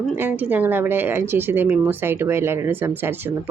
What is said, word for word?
എന്നിട്ട് ഞങ്ങൾ അവിടെ അതിന് ശേഷം മിമ്മൂസായിട്ട് പോയി എല്ലാവരോടും സംസാരിച്ചു.